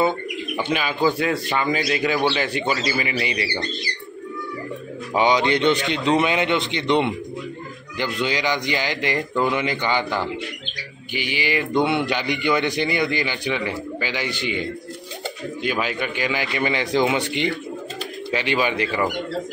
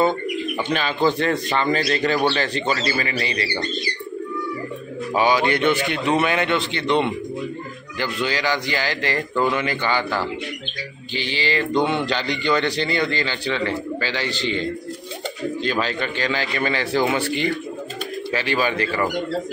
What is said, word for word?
तो अपने आंखों से सामने देख रहे, बोल रहे ऐसी क्वालिटी मैंने नहीं देखा। और ये जो उसकी दुम है ना, जो उसकी दुम, जब ज़ोहैरा जी आए थे तो उन्होंने कहा था कि ये दुम जाली की वजह से नहीं होती, ये नेचुरल है, पैदाइशी है। ये भाई का कहना है कि मैंने ऐसे हुमस की पहली बार देख रहा हूँ।